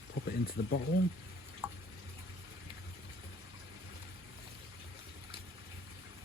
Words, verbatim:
Pop it into the bottle.